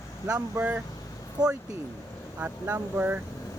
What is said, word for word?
number fourteen at number